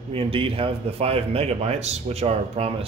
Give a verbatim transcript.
We indeed have the five megabytes, which are promised